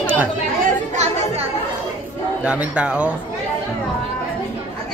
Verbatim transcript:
Daming tao.